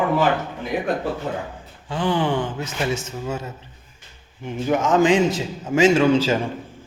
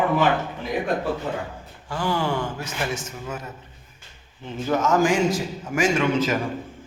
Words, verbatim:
માળ અને એક જ પથ્થર. હા પિસ્તાલીસ બરાબર. જો આ મેઇન છે, આ મેઇન રૂમ છે આનો.